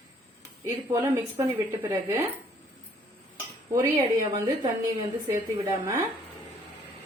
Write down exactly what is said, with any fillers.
இது போல மிக்ஸ் பண்ணி விட்ட பிறகு ஒரே அடியா வந்து தண்ணி வந்து சேர்த்து விடாம